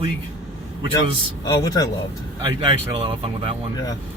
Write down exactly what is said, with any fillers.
League, which yep. was... Oh, which I loved. I, I actually had a lot of fun with that one. Yeah.